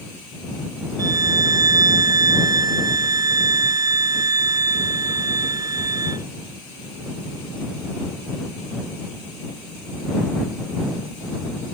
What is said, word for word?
(no speech)